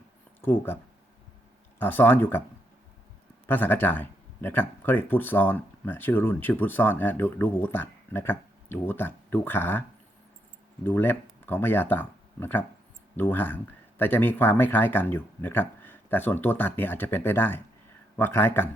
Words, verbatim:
คู่กับซ้อนอยู่กับพระสังฆจายนะครับเขาเรียกพุทธซ้อนชื่อรุ่นชื่อพุทธซ้อนนะดูดูหูตัดนะครับดูหูตัดดูขาดูเล็บของพญาเต่านะครับดูหางแต่จะมีความไม่คล้ายกันอยู่นะครับแต่ส่วนตัวตัดเนี่ยอาจจะเป็นไปได้ว่าคล้ายกัน